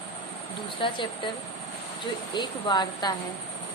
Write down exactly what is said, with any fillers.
दूसरा चैप्टर जो एक वार्ता है